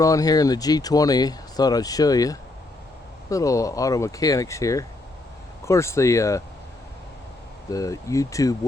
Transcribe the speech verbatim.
On here in the G twenty, thought I'd show you little auto mechanics here. Of course, the uh, the YouTube